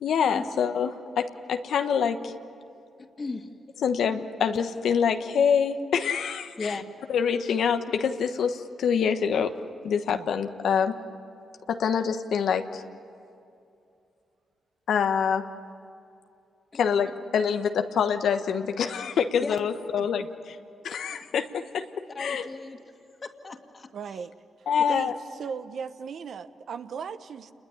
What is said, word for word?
Yeah, so I I kind of like recently I've, I've just been like, hey, Yeah. reaching out because this was two years ago. This happened, um, but then I've just been like, uh, kind of like a little bit apologizing because because I Yeah. was so like, Sorry, dude. Right. Okay, uh, so Yasmina, I'm glad you